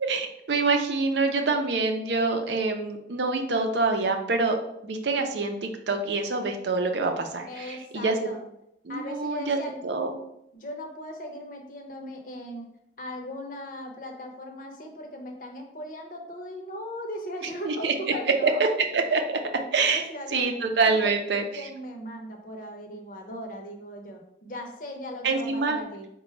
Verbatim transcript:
Me imagino, yo también, yo em, no vi todo todavía, pero viste que así en TikTok y eso ves todo lo que va a pasar. Y ya sé, Exacto. A veces no, yo ya sé decía, todo. yo no puedo seguir metiéndome en alguna plataforma así porque me están expoliando todo y no, decía yo, no puedo. Decía yo, Sí, pero totalmente. ¿quién me manda por averiguadora? Digo yo, ya sé ya lo que va a pasar Encima, allí.